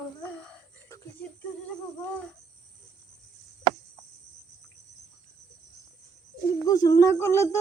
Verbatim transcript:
কিসের তোরে রে বাবা গোসল না করলে তো